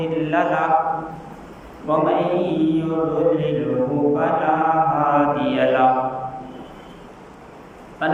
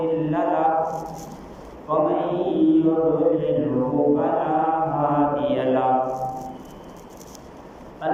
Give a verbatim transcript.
له ومن يضلله فلا هادي له